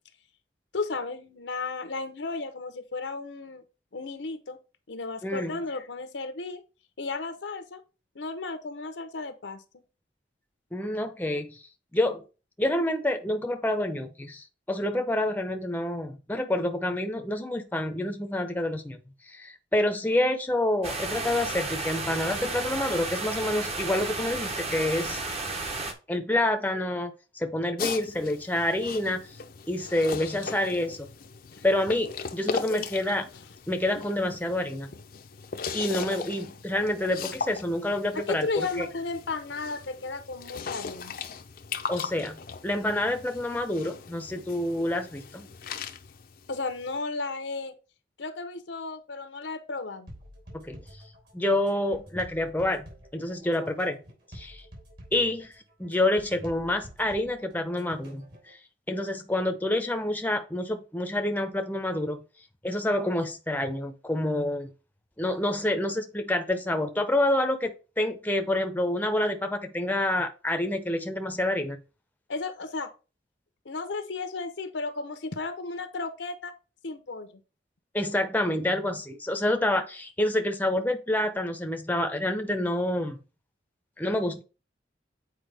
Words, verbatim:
Tú sabes, la, la enrolla como si fuera un, un hilito y lo vas Mm, cortando, lo pones a hervir y ya la salsa, normal, como una salsa de pasto. mm, ok. Yo, yo realmente nunca he preparado ñoquis. O si lo he preparado, realmente no, no recuerdo, porque a mí no, no soy muy fan, yo no soy muy fanática de los ñoquis. Pero sí he hecho, he tratado de hacer tipo empanadas de plátano maduro, que es más o menos igual lo que tú me dijiste, que es el plátano, se pone a hervir, se le echa harina y se le echa sal y eso. Pero a mí, yo siento que me queda, me queda con demasiado harina. Y no me, y realmente después que hice eso, nunca lo voy a ¿A qué tú preparar le llamas porque, que la empanada te queda con mucha harina? o sea, la empanada de plátano maduro, no sé si tú la has visto. O sea, no la he, creo que he visto, pero no la he probado. Ok. Yo la quería probar, entonces yo la preparé. Y yo le eché como más harina que plátano maduro. Entonces, cuando tú le echas mucha, mucho, mucha harina a un plátano maduro, eso sabe como extraño, como, no, no sé, no sé explicarte el sabor. ¿Tú has probado algo que, ten- que, por ejemplo, una bola de papa que tenga harina y que le echen demasiada harina? Eso, o sea, no sé si eso en sí, pero como si fuera como una croqueta sin pollo. Exactamente, algo así. O sea, eso estaba, y entonces que el sabor del plátano se mezclaba, realmente no, no me gustó.